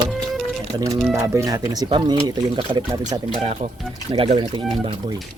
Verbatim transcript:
Ito na yung baboy natin na si Pamni. Ito yung kapalit natin sa ating barako na gagawin natin inyong baboy.